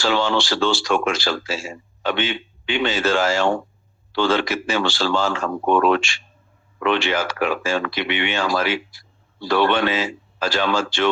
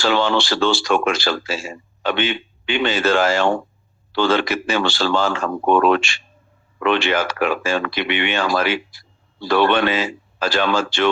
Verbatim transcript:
मुसलमानों से दोस्त होकर चलते हैं। अभी भी मैं इधर आया हूँ तो उधर कितने मुसलमान हमको रोज रोज याद करते हैं। उनकी बीवियां हमारी धोबन है हजामत जो